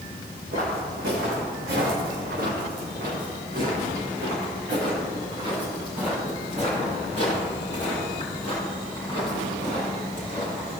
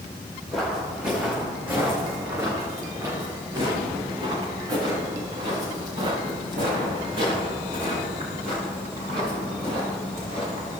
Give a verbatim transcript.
(no speech)